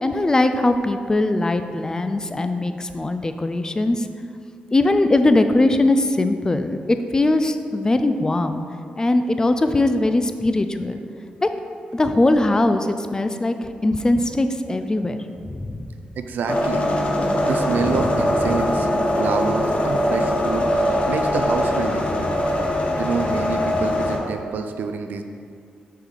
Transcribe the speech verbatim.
And I like how people light lamps and make small decorations. Even if the decoration is simple, it feels very warm and it also feels very spiritual. Like the whole house, it smells like incense sticks everywhere. Exactly. The smell of incense, flowers, and fresh food makes the house feel alive. You know, many people visit temples during these